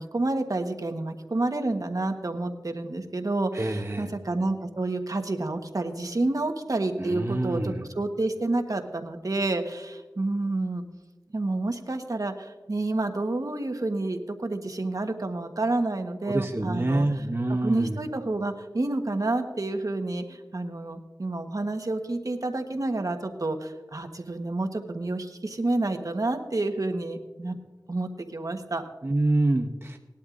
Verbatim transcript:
囲まれた事件に巻き込まれるんだなって思ってるんですけど、ええまさええ。かなんかそういう火事が起きたり、地震が起きたりっうていうことをちょっとーん。想定してなかったので、うーん、でももしかしたら、ね、今どういう風にどこで地震があるかもわからないので、そうですよあの、ね。うー確認しといん。た方がいいのかなっていう風に、あの、今お話を聞いていただきながら、ちょっと、あ、自分でもうちょっと身を引き締めないとなっていう風にな思ってきました。うーん。